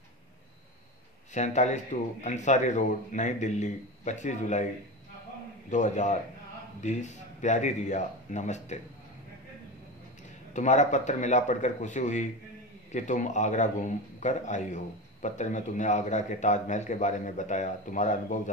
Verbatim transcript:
सैंतालीस to Ansari road, नई दिल्ली, पच्चीस जुलाई दो हज़ार बीस। प्यारी रिया, नमस्ते। तुम्हारा पत्र मिला, पढ़कर खुशी हुई कि तुम आगरा घूम कर आई हो। पत्र में तुमने आगरा के ताजमहल के बारे में बताया। तुम्हारा अनुभव